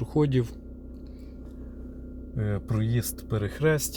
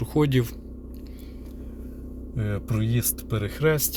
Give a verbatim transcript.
проходів, проїзд перехресть.